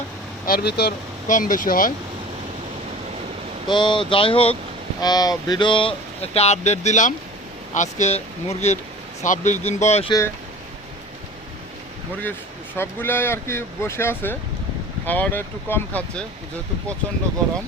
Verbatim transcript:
এর ভিতর কম বেশি হয়। তো যাই হোক, ভিডিও একটা আপডেট দিলাম। আজকে মুরগির ছাব্বিশ দিন বয়সে মুরগির সবগুলাই আর কি বসে আছে, খাওয়াটা একটু কম খাচ্ছে যেহেতু প্রচণ্ড গরম।